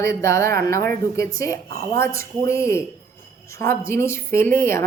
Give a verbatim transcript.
আমাদের দাদা রান্নাঘরে ঢুকেছে আওয়াজ করে, সব জিনিস ফেলে আমার